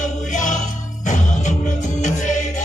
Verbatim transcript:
(no speech)